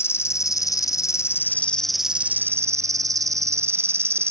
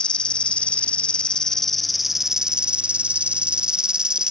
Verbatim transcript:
(no speech)